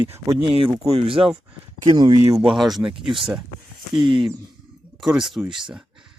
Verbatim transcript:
однією рукою взяв, кинув її в багажник і все. І користуєшся.